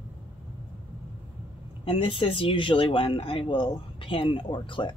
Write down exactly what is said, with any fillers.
And this is usually when I will pin or clip.